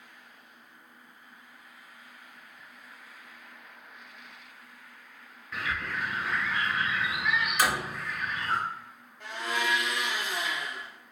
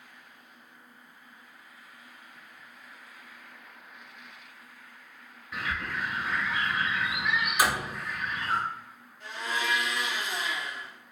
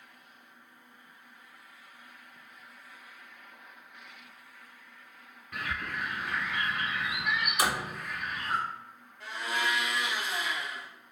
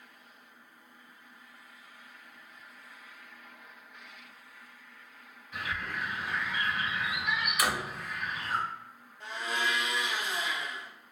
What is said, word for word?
(no speech)